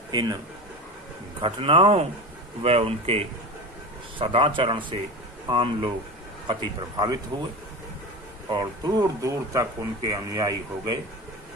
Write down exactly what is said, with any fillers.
इन घटनाओं व उनके सदाचरण से आम लोग अति प्रभावित हुए और दूर दूर तक उनके अनुयायी हो गए।